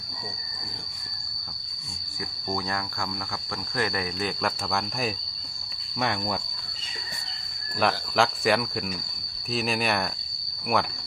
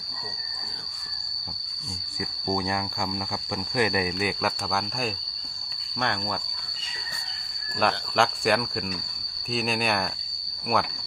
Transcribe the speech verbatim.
ครับสิทธิ์ปู่ยางคำนะครับเพิ่นเคยได้เลขรัฐบาลไทยมางวดละลักแสนขึ้นที่เนี่ยงวด